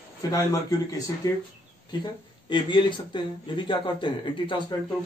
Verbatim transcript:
Phenyl mercuric acetate, ठीक है, A B ए लिख सकते हैं। ये भी क्या करते हैं, एंटी ट्रांसपेरेंट